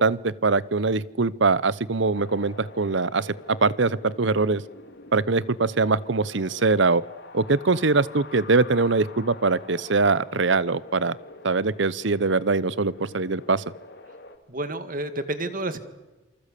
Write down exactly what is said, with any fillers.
bastantes para que una disculpa, así como me comentas con la acep aparte de aceptar tus errores, para que una disculpa sea más como sincera? ¿O o qué consideras tú que debe tener una disculpa para que sea real o para saber de que sí es de verdad y no solo por salir del paso? Bueno, eh, dependiendo de la